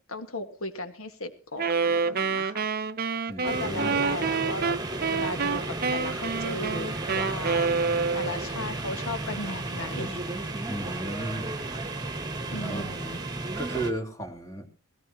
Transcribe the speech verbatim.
ต้องโทรคุยกันให้เสร็จก่อนอะไรแบบนี้ค่ะก็จะได้เวลาเดียวกับแต่ละคนจะรู้ว่าแต่ละชาติเขาชอบกันแบบไหนอืมก็คือของ